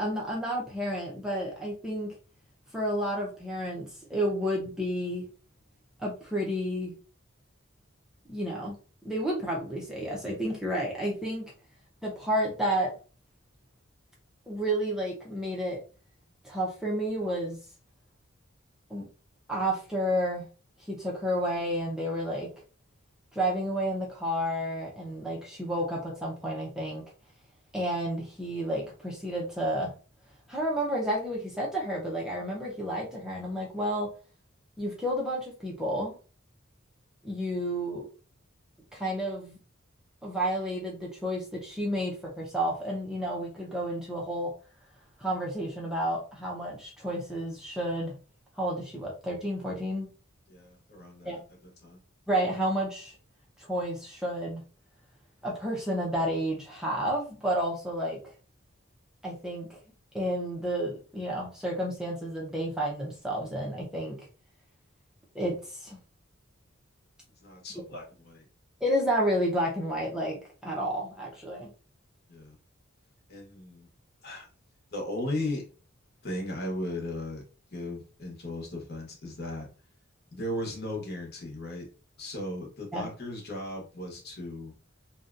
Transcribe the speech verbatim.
I'm not, I'm not a parent, but I think for a lot of parents, it would be a pretty, you know, they would probably say yes. I think you're right. I think the part that really, like, made it tough for me was after he took her away and they were, like, driving away in the car, and, like, she woke up at some point, I think, and he, like, proceeded to, I don't remember exactly what he said to her, but, like, I remember he lied to her, and I'm like, well, you've killed a bunch of people, you kind of violated the choice that she made for herself, and, you know, we could go into a whole conversation about how much choices should, how old is she, what, thirteen, fourteen? Yeah, around that, yeah. At the time. Right, how much choice should a person at that age have, but also, like, I think in the, you know, circumstances that they find themselves in, I think it's it's not so black and white. It is not really black and white, like, at all, actually. Yeah. And the only thing I would uh, give in Joel's defense is that there was no guarantee, right? So the yeah. doctor's job was to